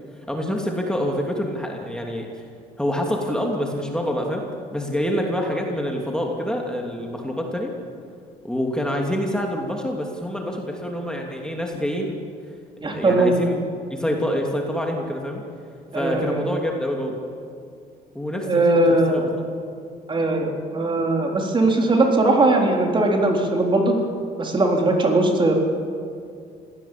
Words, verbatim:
او مش نفس الفكره، هو فكرته ان ح- يعني هو حصل في الارض بس مش بره بقى، فاهم؟ بس جايين لك بقى حاجات من الفضاء وكده، المخلوقات تانية، وكانوا عايزين يساعدوا البشر، بس هم البشر بيحسوا ان هم يعني ايه، ناس جايين يعني يحتلوهم. عايزين يسيطروا يسيطروا عليهم كده، فاهم؟ ايوه فكان الموضوع ايوه. جامد قوي برضه، ونفس تمثيل انترستيلر آه، بالظبط. ايوه ايوه. آه بس المسلسلات صراحه يعني انا متابع جدا المسلسلات برضو، بس لا ما اتفرجتش على لوست.